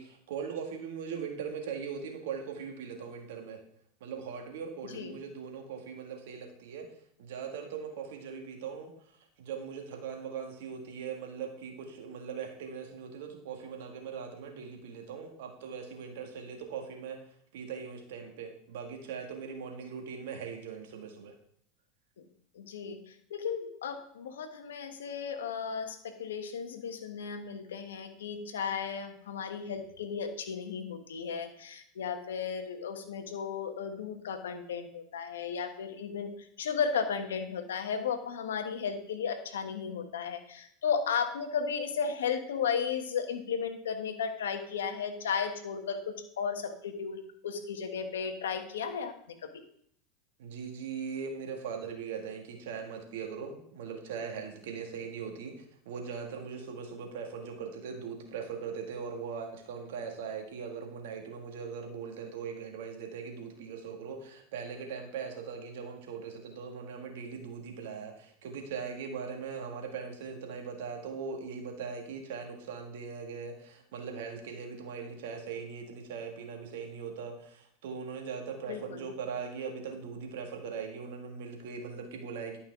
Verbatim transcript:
Cold coffee भी मुझे winter में चाहिए होती है, मैं कोल्ड कॉफ़ी भी पी लेता हूँ विंटर में, मतलब हॉट भी और कोल्ड भी, मुझे दोनों कॉफ़ी मतलब सही लगती है। ज़्यादातर तो मैं कॉफ़ी जब भी पीता हूँ जब मुझे थकान वकान सी होती है, मतलब कि कुछ मतलब एक्टिवनेस नहीं होती, तो कॉफ़ी बना के मैं रात में डेली पी लेता हूँ। अब तो वैसे ही विंटर्स चल रही तो कॉफ़ी मैं पीता ही हूँ इस टाइम पे, बाकी चाय तो मेरी मॉर्निंग रूटीन में है ही जॉइंट सुबह सुबह। जी, लेकिन अब बहुत हमें ऐसे अ, स्पेकुलेशंस भी सुनने में मिलते हैं कि चाय हमारी हेल्थ के लिए अच्छी नहीं होती है, या फिर उसमें जो अ, दूध का कंटेंट होता है या फिर इवन शुगर का कंटेंट होता है वो अप हमारी हेल्थ के लिए अच्छा नहीं होता है। तो आपने कभी इसे हेल्थ वाइज़ इम्प्लीमेंट करने का ट्राई किया है? चाय छोड़कर कुछ और सब्स्टिट्यूट उसकी जगह पे ट्राई किया है आपने कभी? जी, जी, ये मेरे फ़ादर भी कहते हैं कि चाय मत पिया करो, मतलब चाय हेल्थ के लिए सही नहीं होती। वो ज़्यादातर मुझे सुबह-सुबह प्रेफ़र जो करते थे, दूध प्रेफ़र करते थे, और वो आज का उनका ऐसा है कि अगर वो नाइट में मुझे अगर बोलते हैं तो एक एडवाइस देते हैं कि दूध पी के सो करो। पहले के टाइम पे ऐसा था कि जब हम छोटे से थे तो उन्होंने हमें डेली दूध ही पिलाया है, क्योंकि चाय के बारे में हमारे पेरेंट्स ने इतना ही बताया, तो वो यही बताया कि चाय नुकसानदेह है, मतलब हेल्थ के लिए भी तुम्हारे लिए चाय सही नहीं है, इतनी चाय पीना भी सही नहीं होता। तो उन्होंने ज़्यादातर प्रेफ़र बिल्कुल। जो करा है कि अभी तक दूध ही प्रेफ़र करा है कि उन्होंने मिल्क मतलब कि बोला है कि